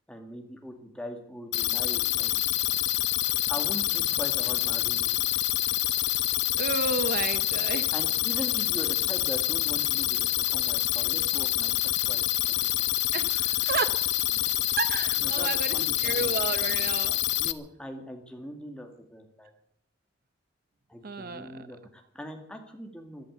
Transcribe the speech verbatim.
and maybe or he dies or the marriage ends, I won't think twice about marrying you. Oh my god. And even if you're the type that don't want to live with a second wife, I'll let go of my first wife. No, oh my god, it's very wild right now. No, I, I genuinely love the girl. Like, I genuinely Uh, love her. And I actually don't know